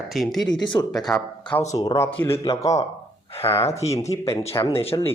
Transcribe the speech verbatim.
ทีมที่ดีที่สุดนะครับเข้าสู่รอบที่ลึกแล้วก็หาทีมที่เป็นแชมป์เนชั่นลีก